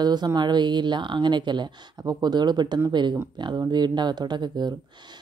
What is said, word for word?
ദിവസം മഴ പെയ്യില്ല അങ്ങനെയൊക്കെയല്ലേ. അപ്പോൾ കൊതുകുകൾ പെട്ടെന്ന് പെരുകും. അതുകൊണ്ട് വീടിൻ്റെ അകത്തോട്ടൊക്കെ കയറും.